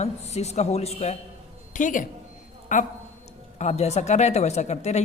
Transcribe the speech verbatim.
Six का whole square. ठीक है, अब आप जैसा कर रहे थे वैसा करते रहिए।